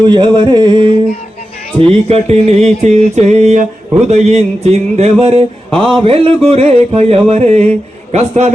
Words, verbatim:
ఎవరే చీకటిని చీల్చేయ ఉదయించిందెవరే ఆ వెలుగు రేఖ ఎవరే కష్టాలు